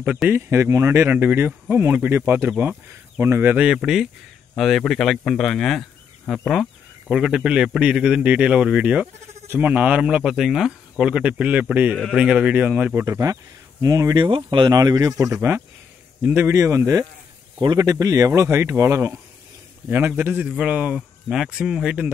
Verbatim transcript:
பற்றி இதுக்கு முன்னாடியே ரெண்டு வீடியோ மூணு வீடியோ பார்த்துருப்போம். ஒன்று விதை எப்படி அதை எப்படி கலெக்ட் பண்ணுறாங்க, அப்புறம் கொழுக்கட்டை பில் எப்படி இருக்குதுன்னு டீட்டெயிலாக ஒரு வீடியோ. சும்மா நார்மலாக பார்த்தீங்கன்னா கொழுக்கட்டை பில் எப்படி அப்படிங்கிற வீடியோ அந்த மாதிரி போட்டிருப்பேன். மூணு வீடியோவோ அல்லது நாலு வீடியோ போட்டிருப்பேன். இந்த வீடியோ வந்து கொழுக்கட்டை பில் எவ்வளோ ஹைட் வளரும், எனக்கு தெரிஞ்சு இவ்வளோ மேக்ஸிமம் ஹைட் இந்த